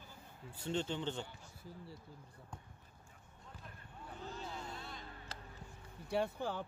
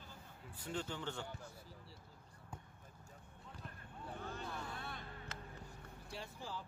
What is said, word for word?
Сүндет Өмірзақ. Сүндет Өмірзақ. Жас қой,